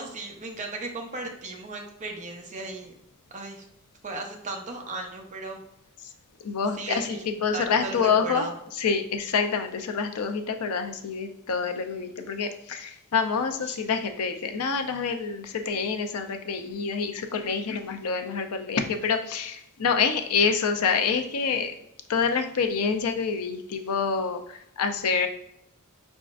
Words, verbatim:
Sí, me encanta que compartimos experiencia y, ay, fue hace tantos años, pero Vos así sigue tipo cerrás estando tu el ojo, recuerdo. sí, exactamente, cerrás tu ojo y te acordás así de todo lo que viviste, porque famoso, sí, la gente dice, no, los del C T N son recreídos y su colegio nomás lo es el mejor colegio, pero no es eso, o sea, es que toda la experiencia que vivís, tipo hacer